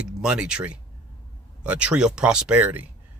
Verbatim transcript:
money tree, a tree of prosperity.